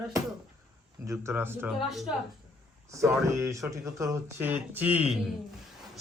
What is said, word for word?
যুক্তরাষ্ট্র। সরি, সঠিক উত্তর হচ্ছে চীন।